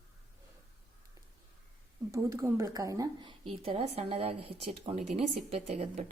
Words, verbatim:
ಬೂದ್ಗುಂಬಳಕಾಯಿನ ಈ ಥರ ಸಣ್ಣದಾಗಿ ಹೆಚ್ಚಿಟ್ಕೊಂಡಿದ್ದೀನಿ, ಸಿಪ್ಪೆ ತೆಗೆದ್ಬಿಟ್ಟು